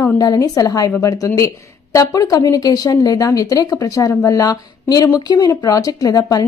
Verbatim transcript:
ఉండాలని సలహా ఇవ్వబడుతుంది. తప్పుడు కమ్యూనికేషన్ లేదా వ్యతిరేక ప్రచారం వల్ల మీరు ముఖ్యమైన ప్రాజెక్ట్ లేదా పని